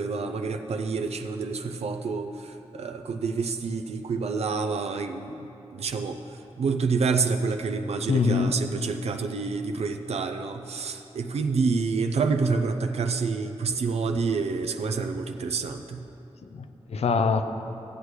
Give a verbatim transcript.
doveva magari apparire, c'erano delle sue foto eh, con dei vestiti in cui ballava, in- diciamo, molto diverse da quella che è l'immagine che ha Mhm. sempre cercato di, di proiettare, no? E quindi entrambi potrebbero attaccarsi in questi modi e secondo me sarebbe molto interessante. Mi fa